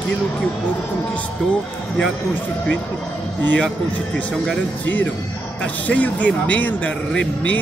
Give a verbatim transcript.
aquilo que o povo conquistou e a Constituição, e a Constituição garantiram. Está cheio de emenda, remenda.